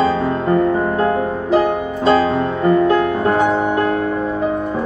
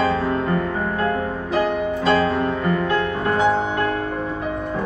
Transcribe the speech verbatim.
(no speech)